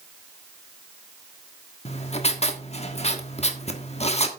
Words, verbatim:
(no speech)